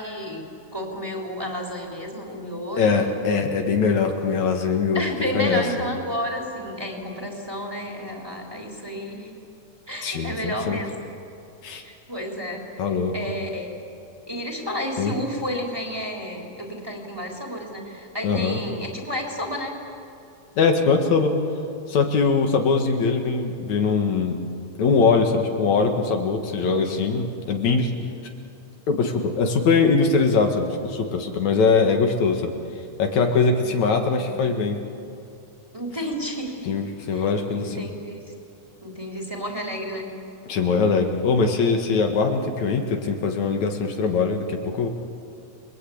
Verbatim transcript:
Comer a lasanha mesmo, com É, miojo. é, é bem melhor comer a lasanha e miojo do que Bem melhor, então nessa. agora, assim, é, em comparação, né? É, a- a isso aí é Sim, melhor cem por cento. mesmo. Pois é. Tá louco. É, e deixa eu falar, esse Hum? U F O, ele vem, é, eu vi que tá, tem vários sabores, né? Aí Aham. tem, é tipo Exoba, né? É, tipo, é que soba. Só que o saborzinho dele vem, vem num. É um óleo, sabe? Tipo um óleo com sabor que você joga assim. É bem. Opa, desculpa. É super industrializado, sabe? Tipo, super, super. Mas é, é gostoso, sabe? É aquela coisa que te mata, mas te faz bem. Entendi. Tem, tem várias coisas assim. Entendi. Entendi. Você morre alegre, né? Você morre alegre. Ô, mas você, você aguarda um tempinho aí, que eu tenho que fazer uma ligação de trabalho. Daqui a pouco eu